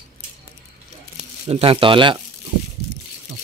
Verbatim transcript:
เดินทางต่อแล้ว